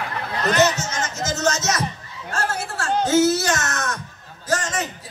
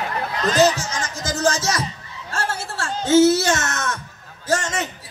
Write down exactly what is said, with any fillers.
Udah anak kita dulu aja. Oh, begitu Bang? Iya. Ya nih.